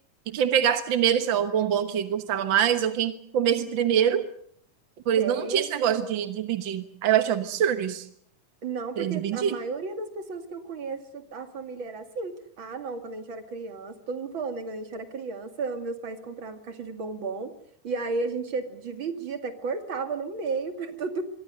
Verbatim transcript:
E quem pegasse primeiro, isso é o bombom que gostava mais, ou quem comesse primeiro. Por isso é. não tinha esse negócio de dividir. Aí eu achei absurdo isso. Não, porque a maioria das pessoas que eu conheço, a família era assim. Ah, não, quando a gente era criança, todo mundo falando, né? Quando a gente era criança, meus pais compravam caixa de bombom. E aí a gente dividia, até cortava no meio pra todo